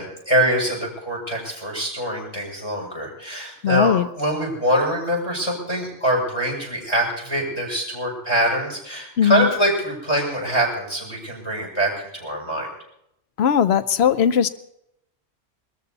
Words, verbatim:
areas of the cortex for storing things longer. Now, Right. when we want to remember something, our brains reactivate those stored patterns, kind of Hmm. like replaying what happened so we can bring it back into our mind. Oh, that's so interesting.